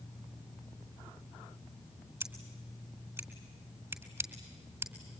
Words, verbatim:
(no speech)